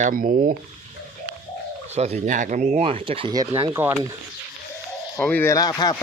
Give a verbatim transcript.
แกหมูสวัสดียากน้ำงัวจะสิเฮ็ดหยังก่อนพอมีเวลาพาไป